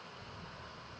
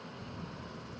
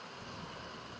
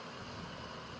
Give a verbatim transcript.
(no speech)